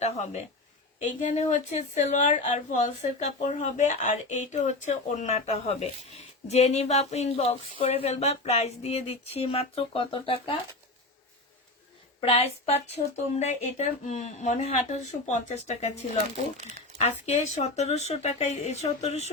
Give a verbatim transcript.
কাপড়টা হবে। এইখানে হচ্ছে সালোয়ার আর ফলসের কাপড় হবে, আর এইটা হচ্ছে ওড়নাটা হবে। যে নিবা ইনবক্স করে ফেলবা। প্রাইস দিয়ে দিচ্ছি মাত্র কত টাকা, প্রাইস পাচ্ছ তোমরা, এটা মনে হয় আঠারোশো পঞ্চাশ টাকা ছিল আপু, আজকে সতেরোশো টাকায় সতেরোশো